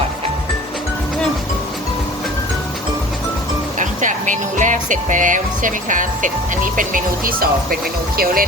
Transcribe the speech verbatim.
หลังจากเมนูแรกเสร็จไปแล้วใช่ไหมคะเสร็จอันนี้เป็นเมนูที่สองเป็นเมนูเคี้ยวเล่น